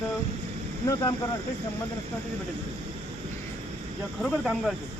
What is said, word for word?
न कामगारांना काही संबंध नसताना ते भेटायचे, ज्या खरोखर कामगार आहेत